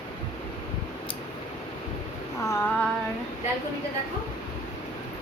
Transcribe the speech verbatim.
আর ব্যালকনিটা দেখো।